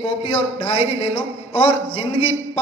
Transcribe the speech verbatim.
copy और diary ले लो और जिंदगी